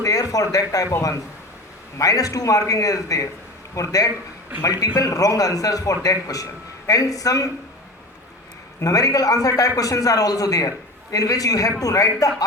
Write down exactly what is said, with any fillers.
there for that type of answer. Minus two marking is there for that multiple wrong answers for that question. And some numerical answer type questions are also there, in which you have to write the